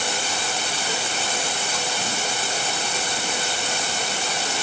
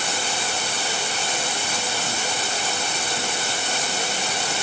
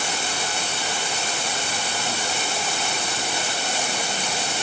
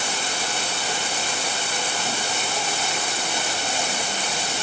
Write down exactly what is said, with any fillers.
(no speech)